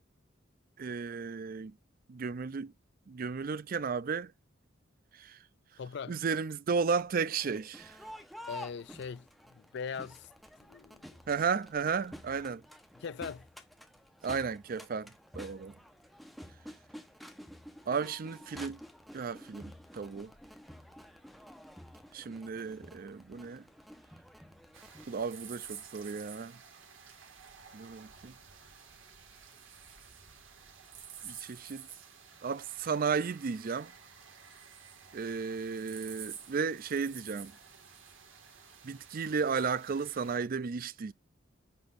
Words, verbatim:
Ee, gömülü, gömülürken abi Toprak. üzerimizde olan tek şey. Ee, şey. Beyaz. Hı hı hı hı, aynen. Kefen. Aynen kefen. Doğru. Abi şimdi film... Ya film tabu. Şimdi e, bu ne? Bu da, abi bu da çok zor ya. Dur bakayım. Bir çeşit... Abi sanayi diyeceğim. Ee, ve şey diyeceğim. Bitkiyle alakalı sanayide bir iş diyeceğim.